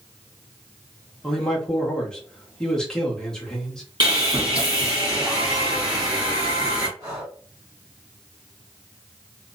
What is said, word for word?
Only my poor horse. He was killed, answered Haynes.